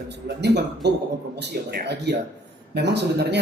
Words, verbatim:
sebulan ini bukan gue bukan mau promosi ya, balik lagi ya. Memang sebenarnya